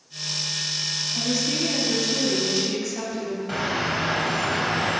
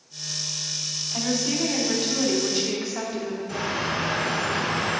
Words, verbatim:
And receiving a gratuity which he accepted with a bow.